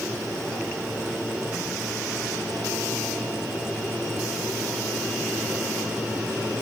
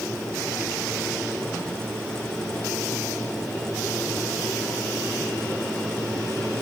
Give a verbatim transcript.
(no speech)